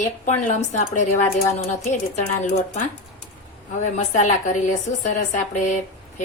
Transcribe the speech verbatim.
એક પણ લમ્સ આપણે રેવા દેવાનું નથી જે ચણાના લોટમાં. હવે મસાલા કરી લેશું સરસ આપણે